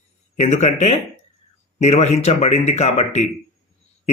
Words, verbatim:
ఎందుకంటే నిర్వహించబడింది కాబట్టి.